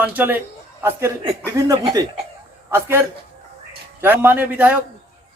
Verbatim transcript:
অঞ্চলে আজকের বিভিন্ন বুথে আজকের মাননীয় বিধায়ক